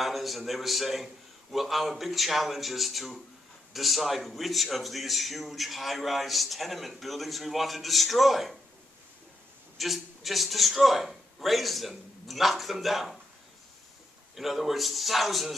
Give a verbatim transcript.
and they were saying, well, our big challenge is to decide which of these huge high-rise tenement buildings we want to destroy. Just, just destroy, raze them, knock them down. In other words, thousands